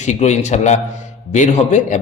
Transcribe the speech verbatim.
শীঘ্রই ইনশাল্লাহ বের হবে।